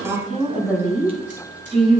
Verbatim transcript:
Tracking a belief? Do you